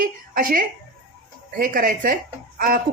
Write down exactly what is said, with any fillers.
असे हे करायचं आहे.